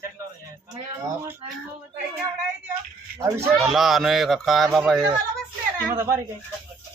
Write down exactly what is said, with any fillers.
काय बाबा हे